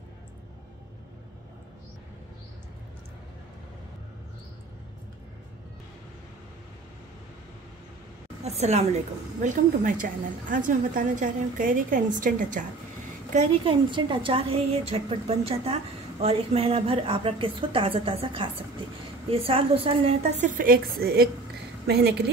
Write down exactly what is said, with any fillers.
अस्सलाम वालेकुम, welcome to my channel. आज मैं बताना चाह रही हूँ कैरी का इंस्टेंट अचार। कैरी का इंस्टेंट अचार है, ये झटपट बन जाता और एक महीना भर आप रख के इसको ताज़ा ताज़ा खा सकते। ये साल दो साल नहीं रहता, सिर्फ एक एक महीने के लिए